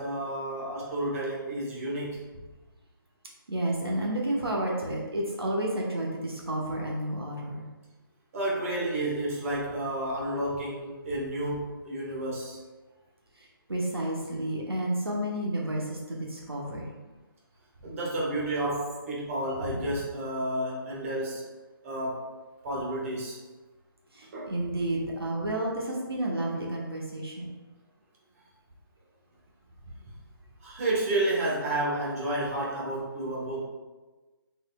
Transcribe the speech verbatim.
uh, storytelling is unique. Yes, and I'm looking forward to it. It's always a joy to discover a new author. Uh, it really is. It's like uh, unlocking a new universe. Precisely, and so many universes to discover. That's the beauty of it all, I guess, uh, and there's uh, possibilities. Indeed. Uh, well, this has been a lovely conversation. It really has. I have enjoyed hearing about your book.